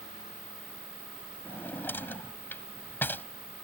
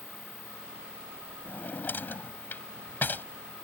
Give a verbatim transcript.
(no speech)